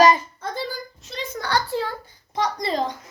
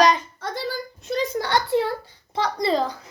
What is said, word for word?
Ver. Adamın şurasını atıyorsun, patlıyor.